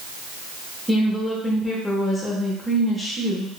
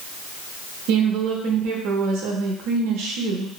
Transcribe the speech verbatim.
The enveloping paper was of a greenish hue,